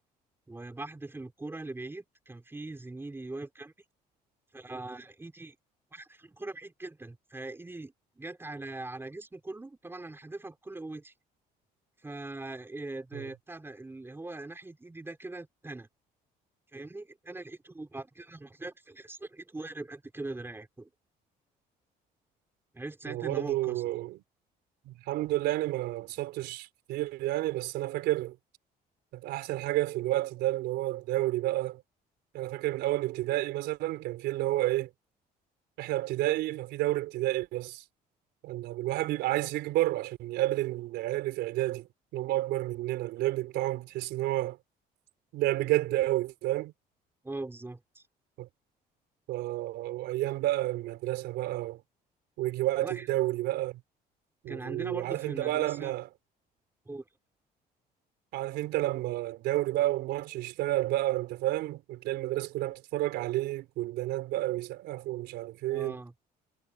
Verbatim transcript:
وبحدف الكرة لبعيد، كان في زميلي واقف جنبي، فايدي بحدف الكرة بعيد جدا، فايدي جت على على جسمه كله، طبعا انا حادفها بكل قوتي. ف ده مم. بتاع ده اللي هو ناحية ايدي ده كده اتنى، فاهمني؟ انا لقيته بعد كده لما طلعت في الحصة لقيته وارم قد كده دراعي كله. عرفت ساعتها ان هو وبرضه اتكسر. الحمد لله يعني ما اتصبتش كتير يعني، بس انا فاكر كانت احسن حاجه في الوقت ده اللي هو الدوري بقى. انا فاكر من اول ابتدائي مثلا كان في اللي هو ايه، احنا ابتدائي ففي دوري ابتدائي بس، ان الواحد بيبقى عايز يكبر عشان يقابل العيال اللي في اعدادي اللي هم اكبر مننا، اللعب بتاعهم بتحس ان هو لعب جد قوي، فاهم؟ اه بالظبط. ف... وايام بقى المدرسه بقى، ويجي وقت واحد الدوري بقى. كان عندنا برضو وعارف في انت بقى المدرسة. لما قول. عارف انت لما الدوري بقى والماتش يشتغل بقى، انت فاهم، وتلاقي المدرسة كلها بتتفرج عليك والبنات بقى بيسقفوا ومش عارف ايه. اه